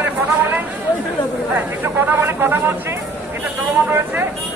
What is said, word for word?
কথা বলি, একটু কথা বলি, কথা বলছি, এটা চলমান রয়েছে।